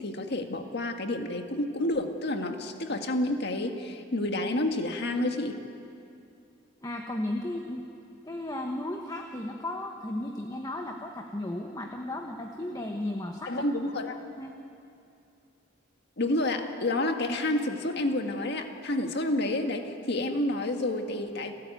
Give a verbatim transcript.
thì có thể bỏ qua cái điểm đấy cũng cũng được, tức là nó tức là trong những cái núi đá đấy nó chỉ là hang thôi chị. À còn những cái cái núi khác thì nó có, hình như chị nghe nói là có thạch nhũ mà trong đó người ta chiếu đèn nhiều màu sắc. Vâng đúng rồi ạ. Đúng rồi ạ, đó là cái hang sửng sốt em vừa nói đấy ạ. Hang sửng sốt trong đấy đấy thì em cũng nói rồi, thì tại